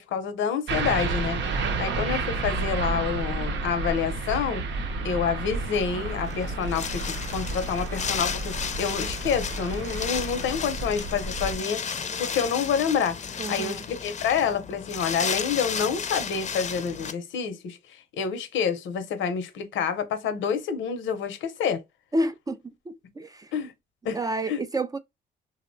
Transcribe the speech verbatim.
por causa da ansiedade, né. Aí quando eu fui fazer lá o a avaliação, eu avisei a personal, porque eu tive que contratar uma personal, porque eu esqueço, eu não não não tenho condições de fazer sozinha, porque eu não vou lembrar. Aí eu Uhum. expliquei pra ela, falei assim: "Olha, além de eu não saber fazer os exercícios, eu esqueço. Você vai me explicar, vai passar dois segundos, eu vou esquecer". Ai, e se eu pu